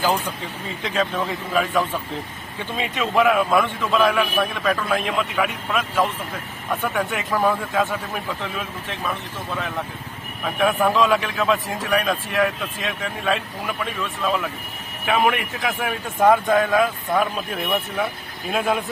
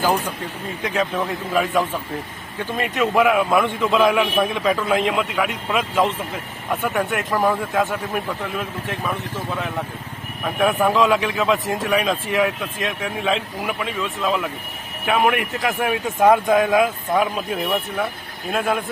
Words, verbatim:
जाऊ शकते, तुम्ही इथे गॅप ठेवा, इथून गाडी जाऊ शकते, की तुम्ही इथे उभा राहा, माणूस इथे उभा राहिला आणि सांगितलं पेट्रोल नाहीये, मग ती गाडी परत जाऊ शकते, असं त्यांचा एक माणूस आहे. त्यासाठी मी पत्र लिहिलं की तुमचा एक माणूस इथे उभा राहायला लागेल आणि त्यांना सांगावं लागेल की बाबा सीएनजी लाईन अशी आहे तशी आहे, त्यांनी लाईन पूर्णपणे व्यवस्थित लावावं लागेल. त्यामुळे इथे कसं आहे, इथे सहार जायला, सहारमध्ये रहिवासीला येण्या जाण्याचं